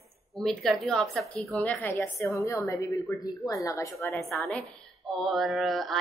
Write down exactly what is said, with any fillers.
उम्मीद करती हूँ आप सब ठीक होंगे, खैरियत से होंगे, और मैं भी बिल्कुल ठीक हूँ। अल्लाह का शुक्र एहसान है। और